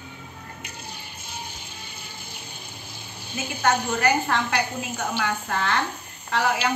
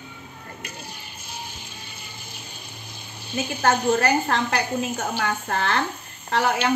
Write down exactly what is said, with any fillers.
Ini kita goreng sampai kuning keemasan. Kalau yang